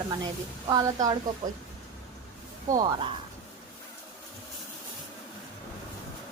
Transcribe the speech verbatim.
అనేది వాళ్ళతో ఆడుకోపోయి పోరా.